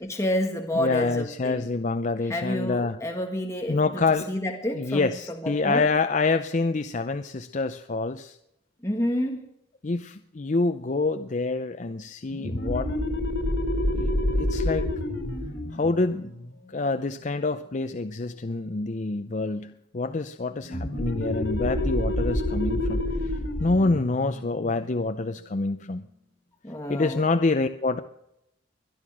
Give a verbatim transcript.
It shares the borders Yeah, it of has the. the Bangladesh Have and uh, you ever been a- able to see Nokal. that it from Yes, from that the I point? I I have seen the Seven Sisters Falls. Mm-hmm. If you go there and see what it's like, how did uh, this kind of place exist in the world? What is what is happening here, and where the water is coming from? No one knows wh- where the water is coming from. It is Wow. not the rainwater.